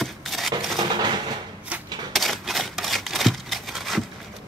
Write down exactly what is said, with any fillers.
(no speech)